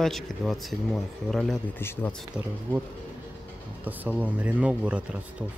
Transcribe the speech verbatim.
двадцать седьмое февраля две тысячи двадцать второй год. Автосалон Рено, город Ростов.